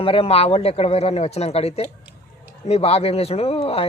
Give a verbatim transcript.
మరి మా వాళ్ళు ఎక్కడ పోయారని వచ్చినాక అడిగితే మీ బాబు ఏం చేసాడు